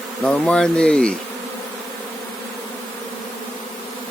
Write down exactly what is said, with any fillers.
Нормальный.